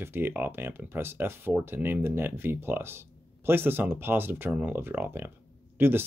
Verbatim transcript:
fifty-eight op amp and press F four to name the net V plus. Place this on the positive terminal of your op amp. Do the